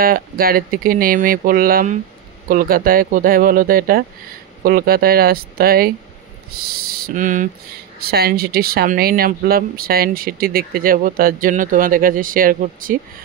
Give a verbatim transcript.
গাড়ি থেকে নেমে পড়লাম কলকাতায়। কোথায় বলো তো? এটা কলকাতায় রাস্তায় সায়েন্স সিটির সামনেই নামলাম। সায়েন্স সিটি দেখতে যাব, তার জন্য তোমাদের কাছে শেয়ার করছি।